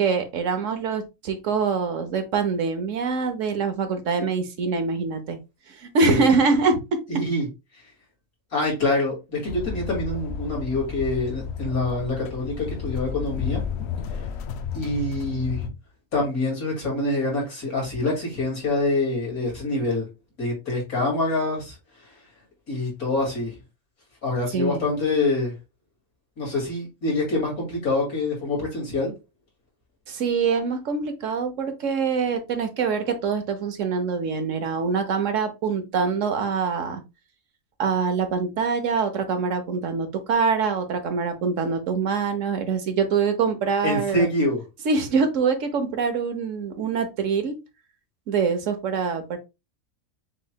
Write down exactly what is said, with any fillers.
que éramos los chicos de pandemia de la Facultad de Medicina, imagínate. Sí. Y, ay, claro, es que yo tenía también un, un amigo que en la, en la Católica que estudiaba economía y también sus exámenes eran axi- así la exigencia de, de ese nivel, de tres cámaras y todo así. Habrá sido Sí. bastante, no sé si diría que más complicado que de forma presencial. Sí, es más complicado porque tenés que ver que todo esté funcionando bien. Era una cámara apuntando a, a la pantalla, otra cámara apuntando a tu cara, otra cámara apuntando a tus manos. Era así, yo tuve que En comprar, serio. sí, yo tuve que comprar un, un atril de esos para, para